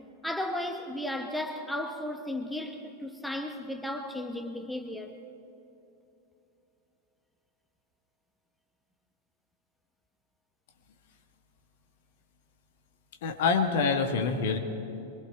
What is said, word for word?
Otherwise, we are just outsourcing guilt to science without changing behavior. I am tired of you know hearing